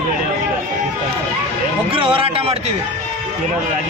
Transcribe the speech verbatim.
ಮುಗ್ಗರು ಹೋರಾಟ ಮಾಡ್ತೀವಿ.